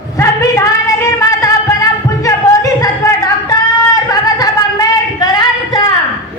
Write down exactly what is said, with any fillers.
संविधान निर्माता परम पूज्य बोधिसत्व डॉक्टर बाबासाहेब आंबेडकरांचा